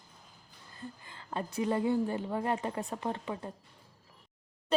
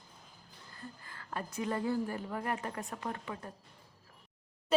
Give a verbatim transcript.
आजीला घेऊन जाईल बघा आता कसा फरफटत.